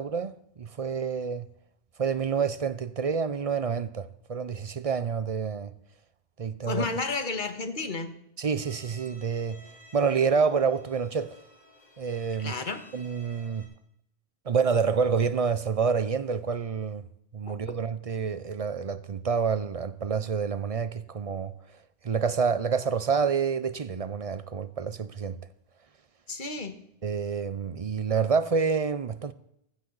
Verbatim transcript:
y fue, fue de mil novecientos setenta y tres a mil novecientos noventa. Fueron diecisiete años de, de Fue dictadura. más larga que la Argentina. Sí, sí, sí, sí. De, bueno, liderado por Augusto Pinochet. Eh, Claro. en- bueno, derrocó el gobierno de Salvador Allende, el cual murió durante el, a- el atentado al, al Palacio de la Moneda, que es como es la casa, la Casa Rosada de, de Chile, la Moneda, como el Palacio del Presidente. Sí. Eh, y la verdad fue bastante.